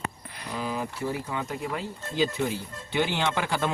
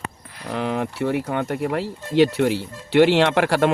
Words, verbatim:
theory कहाँ तक है भाई, ये थ्योरी थ्योरी यहाँ पर खत्म